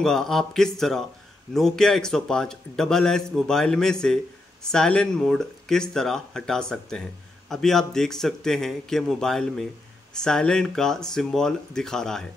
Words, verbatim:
आप किस तरह नोकिया एक सौ पाँच डबल एस मोबाइल में से साइलेंट मोड किस तरह हटा सकते हैं। अभी आप देख सकते हैं कि मोबाइल में साइलेंट का सिंबल दिखा रहा है।